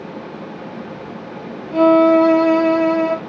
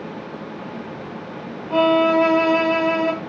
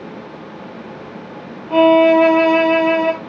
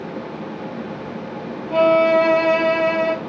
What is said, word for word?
(no speech)